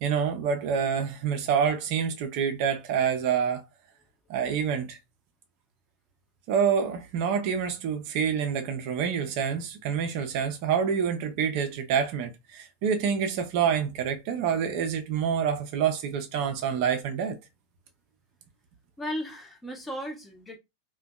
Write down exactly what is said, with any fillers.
you know. But uh, Salt seems to treat death as a, a event. So, not events to feel in the conventional sense. Conventional sense. How do you interpret his detachment? Do you think it's a flaw in character, or is it more of a philosophical stance on life and death? Well, Massault's